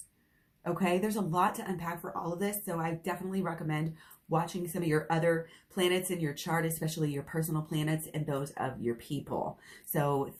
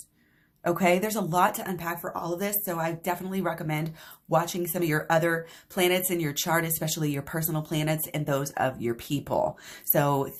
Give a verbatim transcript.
Okay, there's a lot to unpack for all of this, so I definitely recommend watching some of your other planets in your chart, especially your personal planets and those of your people. So